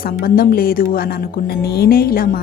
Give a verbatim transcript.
సంబంధం లేదు అని అనుకున్న నేనే ఇలా